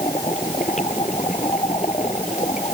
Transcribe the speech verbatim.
(no speech)